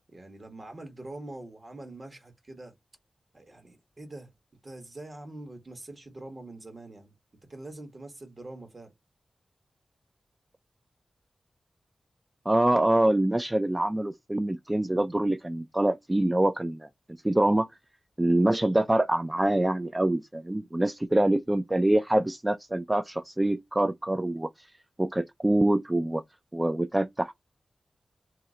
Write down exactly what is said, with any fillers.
يعني لما عمل دراما وعمل مشهد كده، يعني ايه ده؟ انت ازاي يا عم ما بتمثلش دراما من زمان؟ يعني انت كان لازم تمثل دراما فعلا. اه اه المشهد اللي عمله في فيلم الكنز ده، الدور اللي كان طالع فيه اللي هو كان كان فيه دراما. المشهد ده فرقع معاه يعني قوي، فاهم؟ وناس كتير قالت له انت ليه حابس نفسك بقى في شخصية كركر و... وكتكوت و... و... وتتح.